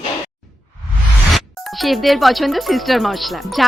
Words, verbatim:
শেফদের পছন্দ সিস্টার মশলা।